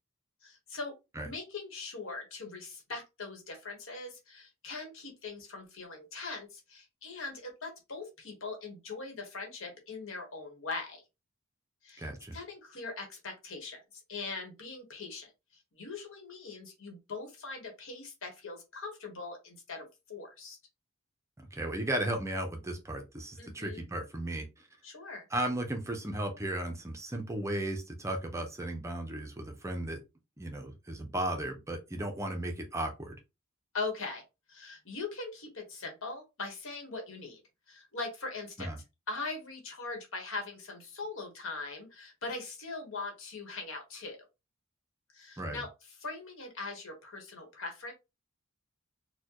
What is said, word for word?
So, Right. making sure to respect those differences can keep things from feeling tense and it lets both people enjoy the friendship in their own way. Gotcha. Setting clear expectations and being patient usually means you both find a pace that feels comfortable instead of forced. Okay, well, you got to help me out with this part. This is the tricky hmm part for me. Sure. I'm looking for some help here on some simple ways to talk about setting boundaries with a friend that, you know, is a bother, but you don't want to make it awkward. Okay. You can keep it simple by saying what you need. Like, for Uh, instance, I recharge by having some solo time, but I still want to hang out too. right. Now, framing it as your personal preference